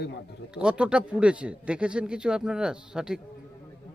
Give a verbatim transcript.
কতটা পুড়েছে দেখেছেন কিছু আপনারা সঠিক?